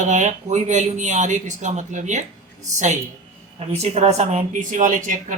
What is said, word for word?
लगाया, कोई वैल्यू नहीं आ रही तो इसका मतलब ये सही है। अब इसी तरह से हम एनपीसी वाले चेक कर